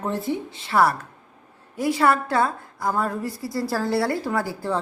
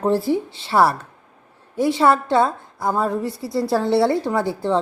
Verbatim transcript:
করেছি শাক। এই শাকটা আমার রুবিস কিচেন চ্যানেলে গেলেই তোমরা দেখতে পাবে।